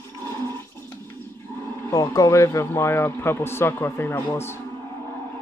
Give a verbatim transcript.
Oh, I got rid of my uh, purple circle, I think that was.